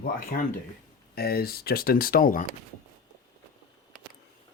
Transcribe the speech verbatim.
what I can do is just install that.